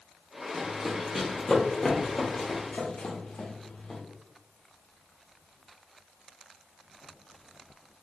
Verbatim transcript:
(no speech)